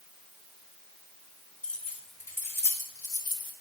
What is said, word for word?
(no speech)